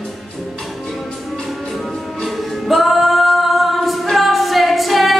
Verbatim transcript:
Bo